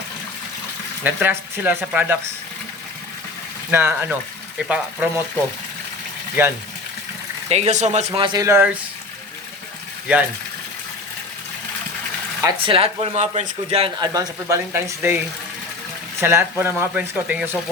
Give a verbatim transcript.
nag-trust sila sa products na ano, ipa-promote ko. Yan. Thank you so much mga sailors. Yan. At sa lahat po ng mga friends ko dyan, advance happy Valentine's Day. Sa lahat po ng mga friends ko, thank you so much.